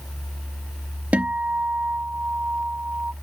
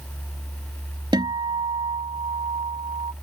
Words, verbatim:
(no speech)